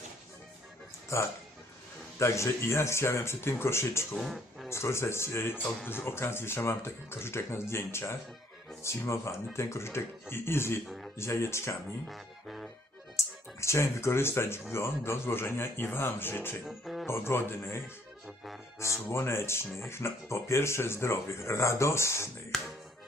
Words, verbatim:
Tak. Także i ja chciałem przy tym koszyczku skorzystać z, z okazji, że mam taki koszyczek na zdjęciach sfilmowany, ten koszyczek Easy z jajeczkami. Chciałem wykorzystać go do złożenia i Wam życzeń pogodnych, słonecznych, no, po pierwsze zdrowych, radosnych,